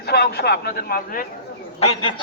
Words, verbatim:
কিছু অংশ আপনাদের মাঝে